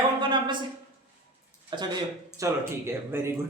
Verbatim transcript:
कोण कोण आपलं से अच्छा चलो ठीक है वेरी गुड